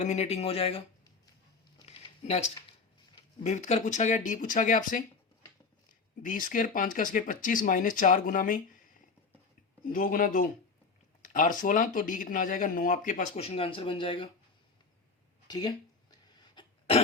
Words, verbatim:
Terminating हो जाएगा। Next विविध कर पूछा गया, डी पूछा गया आपसे बी स्क्वायर पाँच का स्क्वायर पच्चीस माइनस चार गुना में दो गुना दो आर सोलह, तो डी कितना आ जाएगा नौ। आपके पास क्वेश्चन का आंसर बन जाएगा। ठीक है।